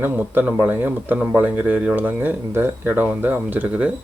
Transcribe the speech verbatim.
முத்தனம்பாளையம் முத்தனம்பாளையங்கிற ஏரியாவில் தாங்க இந்த இடம் வந்து அமைஞ்சிருக்குது.